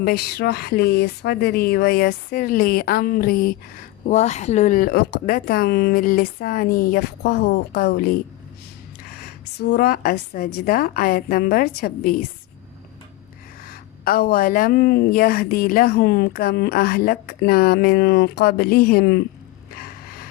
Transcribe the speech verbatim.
اشرح لي صدري ويسر لي أمري واحلل عقدة من لساني يفقه قولي. Surah As-Sajdah ayat number छब्बीस. أولم يهدي لهم كم أهلكنا من قبلهم